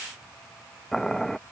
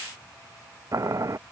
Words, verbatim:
(no speech)